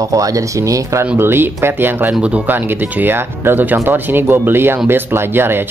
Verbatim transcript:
toko aja di sini, kalian beli pet yang kalian butuhkan gitu cuy ya. Dan untuk contoh di sini gue beli yang base pelajar ya.